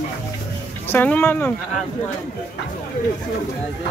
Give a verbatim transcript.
Saan naman?